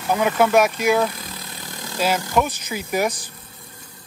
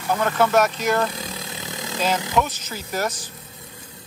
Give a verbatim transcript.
I'm gonna come back here and post treat this